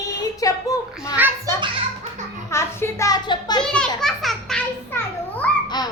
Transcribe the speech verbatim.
చెప్పు హర్షిత చెప్పు.